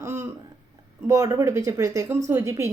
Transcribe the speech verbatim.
border പിടിപ്പിച്ചപ്പോഴത്തേക്കും സൂചി പിൻ